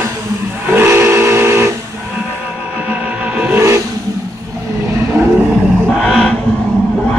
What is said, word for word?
(no speech)